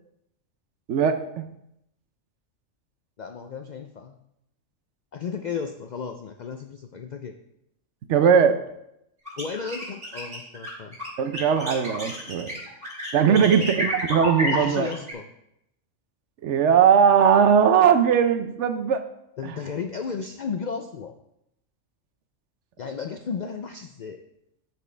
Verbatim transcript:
لا لا، ما هو كده مش هينفع. اكلتك ايه يا اسطى؟ خلاص ما خلينا صفر صفر. اكلتك ايه؟ كباب. هو ايه بقى انت كم... اه مش كباب. انت كباب حله بس كباب. اكلتك انت ايه بقى؟ يا اسطى يا راجل تصدق ده انت غريب قوي، مش سهل كده اصلا. يعني ما جاش في دماغك المحشي ازاي؟